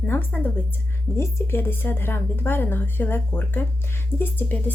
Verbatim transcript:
нам знадобиться двісті п'ятдесят грам відвареного філе курки, двісті п'ятдесят